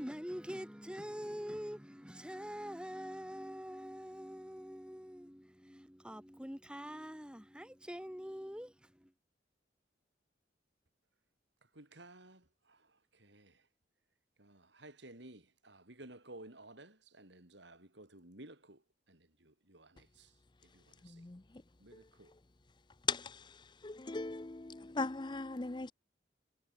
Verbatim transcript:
มันคิดถึงเธอขอบคุณค่ะ Hi Jenny ขอบคุณครับโอเคก็ Hi Jenny uh, we're gonna go in orders and then uh, we go to Miracle and then you you are next if you want to sing Miracle ばんはお願い